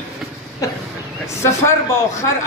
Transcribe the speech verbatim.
سفر با خر